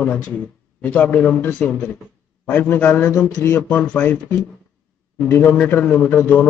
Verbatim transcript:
होना चाहिए, ये तो आप डिनोमिनेटर सेम करेंगे। फाइव निकालने तो हम थ्री अपॉन फाइव की डिनोमिनेटर न्यूमरेटर दोनों